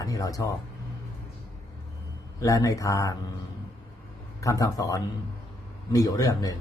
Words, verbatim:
นี่เราชอบและในทางคำสั่งสอนมีอยู่เรื่องหนึ่ง